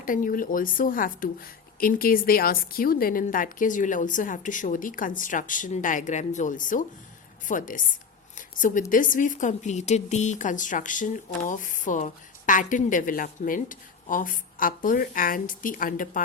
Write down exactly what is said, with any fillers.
and you will also have to, in case they ask you, then in that case you will also have to show the construction diagrams also for this. So with this we've completed the construction of uh, pattern development of upper and the under part